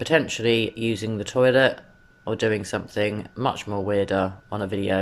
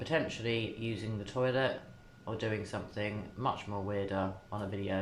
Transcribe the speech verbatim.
potentially using the toilet or doing something much more weirder on a video.